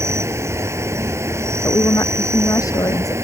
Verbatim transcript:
But we will not continue our story in September.